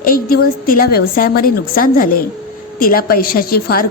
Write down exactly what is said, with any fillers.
एक दिवस तिला व्यवसायामध्ये नुकसान झाले. तिला पैशाची फार